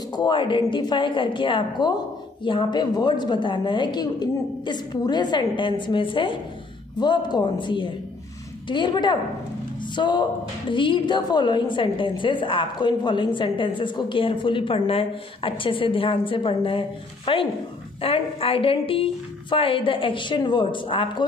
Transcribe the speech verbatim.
उसको आइडेंटिफाई करके आपको यहाँ पे वर्ड्स बताना है कि इन इस पूरे सेंटेंस में से वर्ब कौन सी है। क्लियर बेटा? So read the following sentences. आपको इन फॉलोइंग सेंटेंसेस को केयरफुली पढ़ना है, अच्छे से ध्यान से पढ़ना है। Fine. And identify the action words. आपको